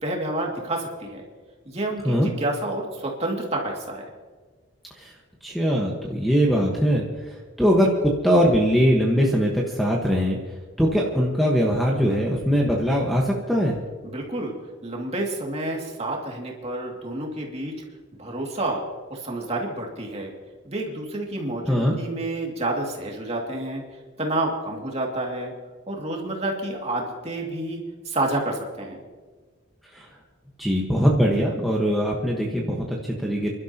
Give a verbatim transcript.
वह व्यवहार दिखा सकती है। यह उनकी हाँ। जिज्ञासा और स्वतंत्रता का हिस्सा है। अच्छा, तो ये बात है। तो अगर कुत्ता और बिल्ली लंबे समय तक साथ रहें, तो क्या उनका व्यवहार जो है, उसमें बदलाव आ सकता है? बिल्कुल, लंबे समय साथ रहने पर दोनों के बीच भरोसा और समझदारी बढ़ती है। वे एक दूसरे की हाँ। मौजूदगी में ज़्यादा सहज हो जाते हैं, तनाव कम हो जाता है और रोज़मर्रा की आदतें भी साझा कर सकते हैं। जी, बहुत बढ़िया और आपने देखिए बहुत अच्छे तरीके